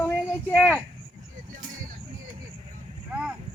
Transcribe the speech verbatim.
হয়ে গেছে।